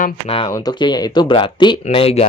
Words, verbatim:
Nah, untuk Y-nya itu berarti negatif